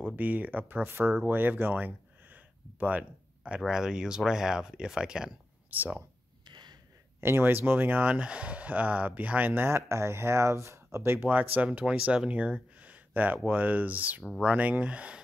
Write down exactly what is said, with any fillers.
would be a preferred way of going, but I'd rather use what I have if I can. So anyways, moving on, uh, behind that I have a big block seven twenty-seven here that was running